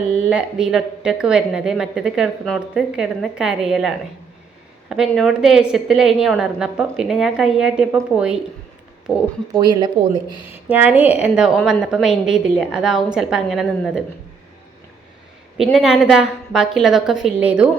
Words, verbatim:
നല്ല ഇതിലൊറ്റക്ക് വരുന്നത്. മറ്റേത് കിടക്കുന്നിടത്ത് കിടന്ന് കരയലാണ്. അപ്പോൾ എന്നോട് ദേഷ്യത്തിൽ ഇനി ഉണർന്നപ്പോൾ പിന്നെ ഞാൻ കൈയാട്ടിയപ്പോൾ പോയി പോ പോയല്ല പോന്ന് ഞാൻ എന്താ ഓൻ വന്നപ്പോൾ മൈൻഡ് ചെയ്തില്ല. അതാവും ചിലപ്പോൾ അങ്ങനെ നിന്നത്. പിന്നെ ഞാനിതാ ബാക്കിയുള്ളതൊക്കെ ഫില്ല് ചെയ്തു.